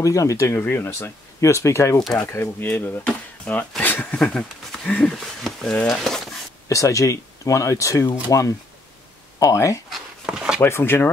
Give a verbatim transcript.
We're going to be doing a review on this thing. U S B cable, power cable, yeah, blah, blah. Alright. uh, S A G one oh two one I, waveform generator.